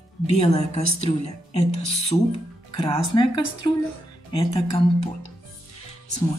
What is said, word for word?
Белая кастрюля – это суп, красная кастрюля – это компот. Смотрим.